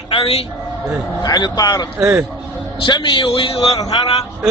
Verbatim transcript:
يعني يعني طارق. ايه. شمي وهرا.